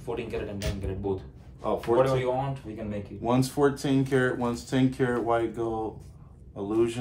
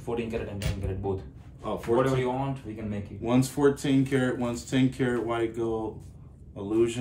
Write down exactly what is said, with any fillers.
fourteen karat and ten karat both. Oh, whatever you want, we can make it. One's fourteen karat, one's ten karat white gold illusion.